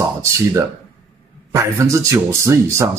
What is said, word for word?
早期的百分之九十以上